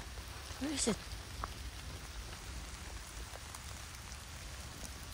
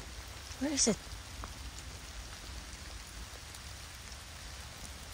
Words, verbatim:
Where is it?